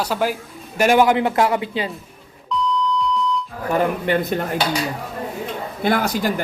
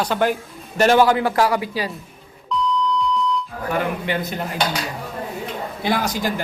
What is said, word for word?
Sabay, dalawa kami magkakabit niyan. Para meron silang idea. Kailangan kasi dyan